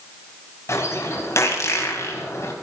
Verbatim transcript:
(no speech)